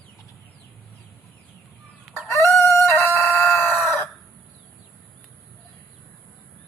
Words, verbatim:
(no speech)